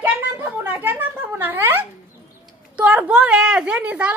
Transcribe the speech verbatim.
কেন নাম পাবো না কেন নাম পাবো না হ্যাঁ তোর বউ যে নিজা